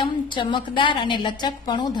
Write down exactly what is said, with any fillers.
ચમકદાર અને લચકપણું